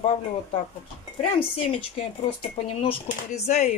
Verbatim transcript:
Добавлю вот так вот. Прям семечками просто понемножку нарезаю.